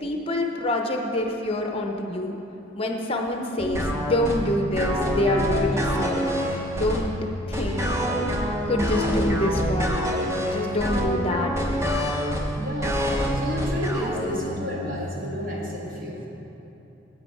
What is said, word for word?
People project their fear onto you. When someone says, don't do this, they are already saying, don't think, could just do this one, just don't do that. So the truth is, listen to advice and don't accept fear.